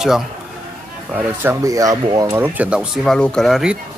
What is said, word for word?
trường và được trang bị bộ group chuyển động Shimano Claris